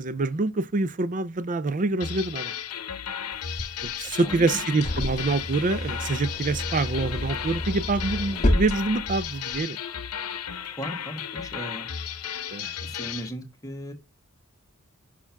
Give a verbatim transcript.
dizer, mas nunca fui informado de nada, rigorosamente nada. Porque se eu tivesse sido informado na altura, eh, se a gente tivesse pago logo na altura, tinha pago me- menos de metade do dinheiro. Claro, claro, pois, eh, eh, assim, eu imagino que